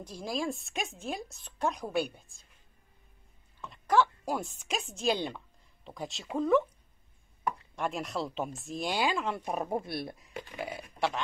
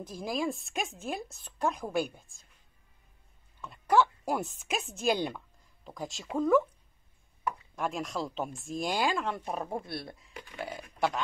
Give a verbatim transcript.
عندي هنايا نص كاس ديال السكر حبيبات هكا ونص كاس ديال الماء. دونك هادشي كله غادي نخلطو مزيان، غنطربو بال طبعا